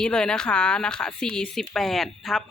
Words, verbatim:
นี้เลยนะคะนะคะสี่สิบแปดทับ